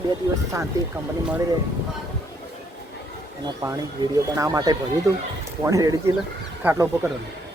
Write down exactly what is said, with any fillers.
બે દિવસ શાંતિ કંપની મળી રહે એમાં પાણી વિડીયો બનાવવા માટે ભર્યું હતું પાણી રેડી છે એટલે ખાટલો ઉપર કરવાનો